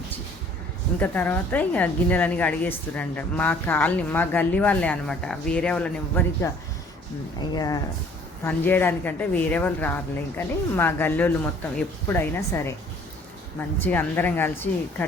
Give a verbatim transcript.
ఇంకా తర్వాత ఇక గిన్నెలని కడిగేస్తురంట. మా కాలనీ మా గల్లీ వాళ్ళే అనమాట, వేరే వాళ్ళని ఎవ్వరిక ఇక పని చేయడానికంటే వేరే వాళ్ళు రారులే. కానీ మా గల్లోళ్ళు మొత్తం ఎప్పుడైనా సరే మంచిగా అందరం కలిసి